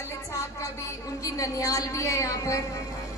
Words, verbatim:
वालिद साहब का भी, उनकी ननियाल भी है यहाँ पर।